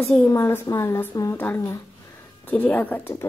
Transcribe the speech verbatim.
Masih males-males memutarnya, jadi agak cepet